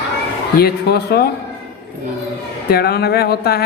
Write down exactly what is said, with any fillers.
ये छः सौ तिरानवे होता है।